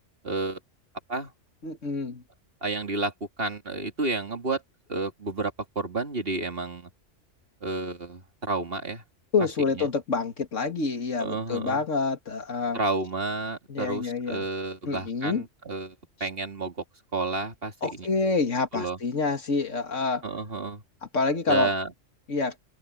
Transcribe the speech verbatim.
eee, apa, Mhm. eee, yang dilakukan, eee, itu yang ngebuat, eee, beberapa korban jadi emang, eee, trauma ya, Betul, sulit pastinya. untuk bangkit lagi, iya Heeh betul heeh. banget, heeh. Trauma, Iya terus, iya iya. eee, bahkan, Mhm. eee, pengen mogok sekolah Oke, pastinya, ya gitu loh. pastinya sih, heeh. Heeh heeh. Apalagi kalau Da iya.